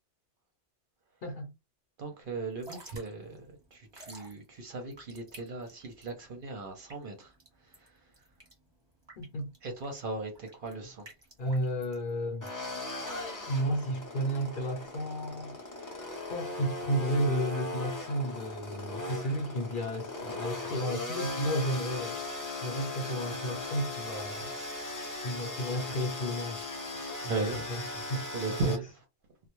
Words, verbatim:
Donc euh, le mec, euh, tu, tu, tu savais qu'il était là s'il klaxonnait à cent mètres. Et toi, ça aurait été quoi le son? Euh, Moi, si je prenais un klaxon, je pense que je prendrais le, le klaxon de. C'est celui qui me vient à l'esprit dans la tête. Moi, j'aimerais j'aimerais que ce soit un klaxon qui va, qui va, qui va effrayer tout le monde. Ouais, Ouais. c'est lequel?